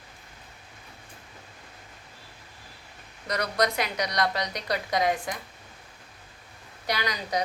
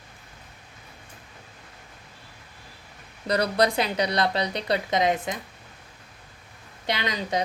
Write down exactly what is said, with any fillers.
बरोबर सेंटरला आपल्याला ते कट करायचं आहे. त्यानंतर